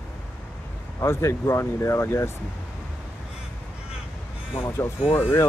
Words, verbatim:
I just keep grinding it out, I guess. Not much else for it, really.